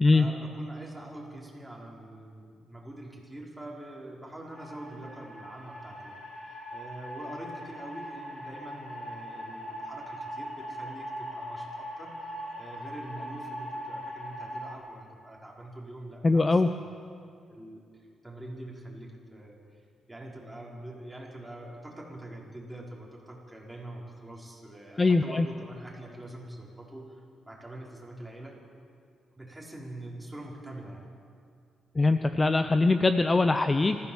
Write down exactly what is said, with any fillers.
إمم. فباكون عايز أعوّد جسمي على المجهود الكتير، فب باحاول إن أنا أزوّد اللياقة العامة بتاعتي يعني. آآ وقريت كتير أوي إن دايمًا الحركة الكتير بتخلّيك تبقى نشيط أكتر، آآ غير المألوف إن أنت بتبقى فاكر إن أنت هتلعب وهتبقى تعبان طول اليوم، لأ حلو بالعكس أوي. ال ال التمارين دي بتخلّيك ت يعني تبقى ب يعني تبقى طاقتك متجددة، تبقى طاقتك دايمًا ما بتخلصش، أيوه، حتى أيوه. برضه كمان أكلك لازم تضبّطه، مع كمان التزامات العيلة، بتحس إن الصورة مكتملة يعني. فهمتك، لا، لأ، خلّيني بجد الأول أحييك